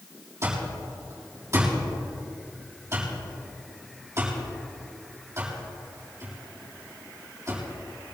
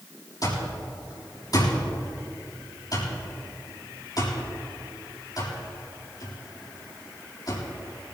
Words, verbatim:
(no speech)